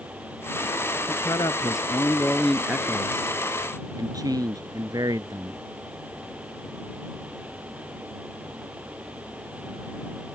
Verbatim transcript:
He cut up his own rolling echoes and changed and varied them.